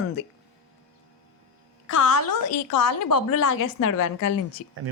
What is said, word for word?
ఉంది. కాలు ఈ కాలుని బబ్లు లాగేస్తున్నాడు వెనకాల నుంచి.